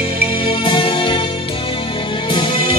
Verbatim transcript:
(no speech)